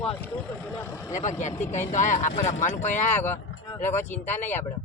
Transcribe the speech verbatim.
એટલે ઘેરથી કઈ તો આયા આપણે રમવાનું કઈ આયા એટલે કોઈ ચિંતા નહીં આપણે.